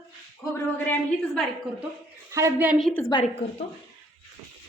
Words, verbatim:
खोबरं वगैरे आम्ही इथंच बारीक करतो, हळद बी आम्ही इथंच बारीक करतो.